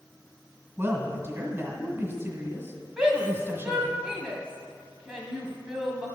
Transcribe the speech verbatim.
Well, my dear, that would be serious. Mister Penis, can you fill